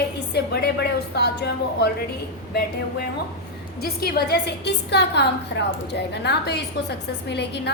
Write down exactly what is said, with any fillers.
इससे बड़े बड़े उस्ताद जो हैं वो ऑलरेडी बैठे हुए हों, जिसकी वजह से इसका काम खराब हो जाएगा। ना तो इसको सक्सेस मिलेगी, ना